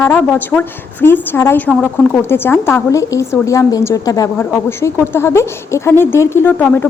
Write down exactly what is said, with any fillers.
সারা বছর ফ্রিজ ছাড়াই সংরক্ষণ করতে চান তাহলে এই সোডিয়াম বেঞ্জয়েটটা ব্যবহার অবশ্যই করতে হবে। এখানে দেড় কিলো টমেটো